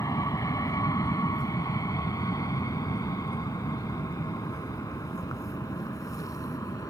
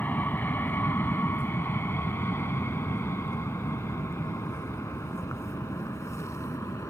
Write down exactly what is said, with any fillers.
(no speech)